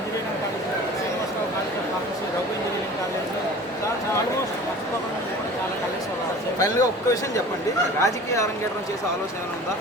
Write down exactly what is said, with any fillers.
Engineering college Srinivasarao college pharmacy Raghu engineering college almost చాలా college. ఫైనల్గా ఒక్క విషయం చెప్పండి, రాజకీయ అరంగేట్రం చేసే ఆలోచన ఏమైనా ఉందా?